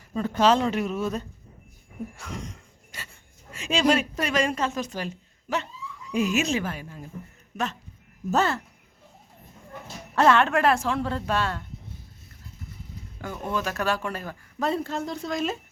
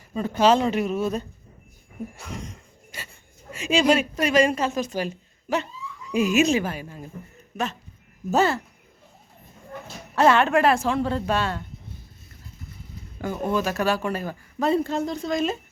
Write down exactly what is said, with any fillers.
ನೋಡಿ ಕಾಲು ನೋಡ್ರಿ ಇವ್ರು ಹೋದ ಏ ಬರೀ ಸರಿ ಬರೀ ಕಾಲು ತೋರಿಸ್ತು ಅಲ್ಲಿ ಬಾ ಏ ಇರಲಿ ಬಾ ನಂಗೆ ಬಾ ಬಾ ಅದು ಆಡಬೇಡ ಸೌಂಡ್ ಬರೋದು ಬಾ ಹೋದ ಕದಾಕೊಂಡ ಇವ ಬಾ ನಿನ್ನ ಕಾಲು ತೋರಿಸುವ ಇಲ್ಲಿ